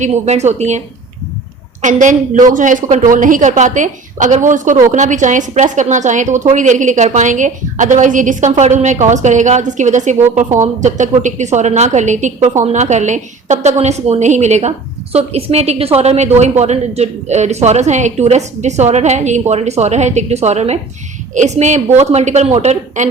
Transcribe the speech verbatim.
Movements होती हैं and then लोग जो है इसको कंट्रोल नहीं कर पाते। अगर वो उसको रोकना भी चाहें, सप्रेस करना चाहें तो वो थोड़ी देर के लिए कर पाएंगे, अदरवाइज ये डिस्कम्फर्ट उनमें कॉज करेगा, जिसकी वजह से वो परफॉर्म जब तक वो टिक डिसऑर्डर ना कर लें, टिक परफॉर्म ना कर लें, तब तक उन्हें सुकून नहीं मिलेगा। सो so, इसमें टिक डिसऑर्डर में दो इंपॉर्टेंट जो डिसऑर्डर्स हैं, एक टूरेस्ट डिसऑर्डर है, ये इंपॉर्टेंट डिसऑर्डर है टिक डिसऑर्डर में। इसमें बोथ मल्टीपल मोटर एंड